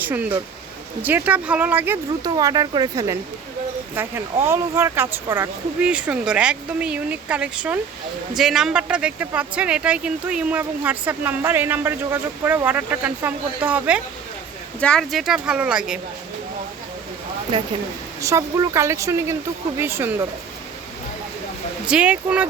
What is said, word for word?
সুন্দর, যেটা ভালো লাগে দ্রুত অর্ডার করে ফেলেন। দেখেন অল ওভার কাজ করা, খুবই সুন্দর, একদমই ইউনিক কালেকশন। যে নাম্বারটা দেখতে পাচ্ছেন এটাই কিন্তু ইমো এবং হোয়াটসঅ্যাপ নাম্বার, এই নাম্বারে যোগাযোগ করে অর্ডারটা কনফার্ম করতে হবে যার যেটা ভালো লাগে। দেখেন সবগুলো কালেকশনই কিন্তু খুবই সুন্দর, যে কোনো